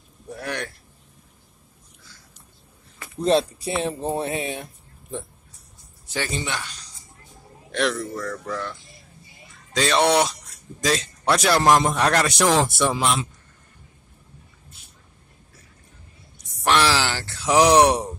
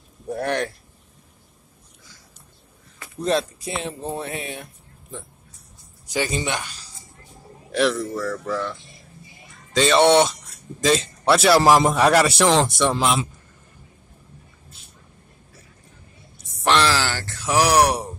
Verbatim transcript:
But hey, we got the cam going here. Look, check him out. Everywhere, bro. They all, they, watch out, mama. I gotta show them something, mama. Fine code.